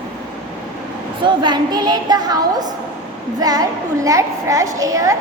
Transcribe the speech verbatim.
So ventilate the house well to let fresh air